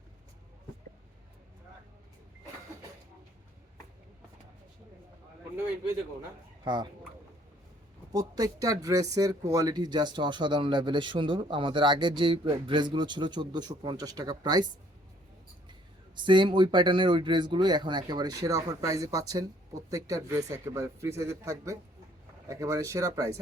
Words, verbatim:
হ্যাঁ, প্রত্যেকটা ড্রেসের কোয়ালিটি জাস্ট অসাধারণ লেভেলের সুন্দর। আমাদের আগের যে ড্রেসগুলো ছিল চোদ্দোশো পঞ্চাশ টাকা প্রাইস, সেম ওই প্যাটার্নের ওই ড্রেসগুলো এখন একেবারে সেরা অফার প্রাইসে পাচ্ছেন। প্রত্যেকটা ড্রেস একেবারে ফ্রি সাইজের থাকবে, একেবারে সেরা প্রাইস।